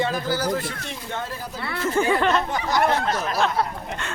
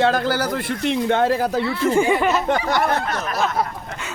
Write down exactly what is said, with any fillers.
अडकलेला तो shooting direct आता युट्यूब